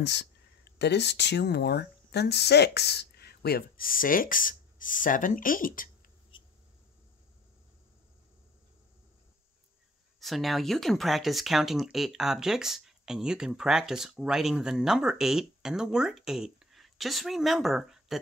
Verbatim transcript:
that is two more than six. We have six, seven, eight. So now you can practice counting eight objects, and you can practice writing the number eight and the word eight. Just remember that